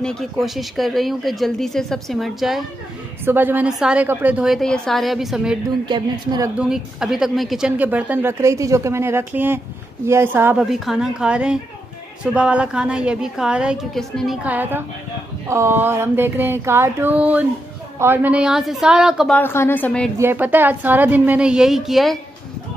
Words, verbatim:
करने की कोशिश कर रही हूँ कि जल्दी से सब सिमट जाए। सुबह जो मैंने सारे कपड़े धोए थे ये सारे अभी समेट दूँगी, कैबिनेट्स में रख दूँगी। अभी तक मैं किचन के बर्तन रख रही थी जो कि मैंने रख लिए हैं। ये साहब अभी खाना खा रहे हैं, सुबह वाला खाना ये भी खा रहा है क्योंकि इसने नहीं खाया था। और हम देख रहे हैं कार्टून। और मैंने यहाँ से सारा कबाड़ खाना समेट दिया है। पता है आज सारा दिन मैंने यही किया है